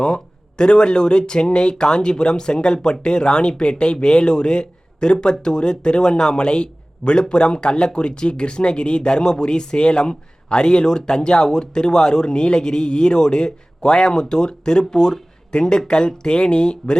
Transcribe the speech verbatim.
Tiruvallur, Chennai, Kanchipuram, Chengalpattu, Ranipet, Vellore, Tirupattur, Tiruvannamalai, Villupuram, Kallakurichi, Krishnagiri, Dharmapuri, Salem, Ariyalur, Thanjavur, Thiruvarur, Nilgiri, Erode, Coimbatore, Tiruppur, Dindigul, Theni,